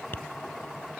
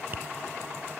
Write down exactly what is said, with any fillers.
(no speech)